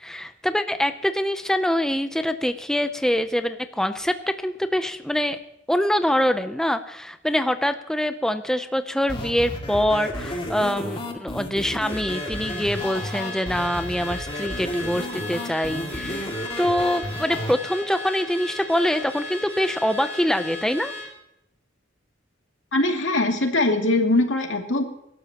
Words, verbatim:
তবে একটা জিনিস জানো, এই যেটা দেখিয়েছে যে মানে কনসেপ্টটা কিন্তু বেশ মানে অন্য ধরনের না। মানে হঠাৎ করে পঞ্চাশ বছর বিয়ের পর আম, ওর যে স্বামী তিনি গিয়ে বলছেন যে না আমি আমার স্ত্রীকে ডিভোর্স দিতে চাই। তো মানে প্রথম যখন এই জিনিসটা বলে তখন কিন্তু বেশ অবাকই লাগে, তাই না? মানে হ্যাঁ, সেটাই যে মনে করো এত